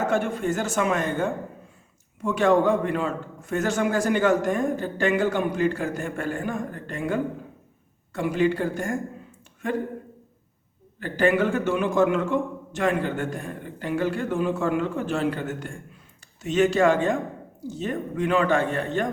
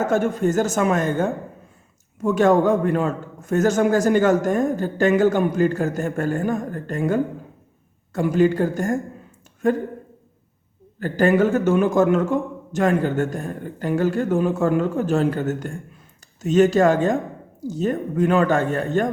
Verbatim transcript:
का जो phasor sum आएगा वो क्या होगा, वी नॉट। फेजर सम कैसे निकालते हैं, रेक्टेंगल कंप्लीट करते हैं पहले, है ना, रेक्टेंगल कंप्लीट करते हैं, फिर रेक्टेंगल के दोनों कॉर्नर को ज्वाइन कर देते हैं, रेक्टेंगल के दोनों कॉर्नर को ज्वाइन कर देते हैं। तो ये क्या आ गया, ये वी नॉट आ गया, या